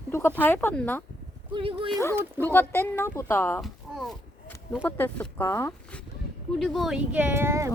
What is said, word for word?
누가 밟았나? 그리고 이거 누가 뗐나 보다. 어. 누가 뗐을까? 그리고 이게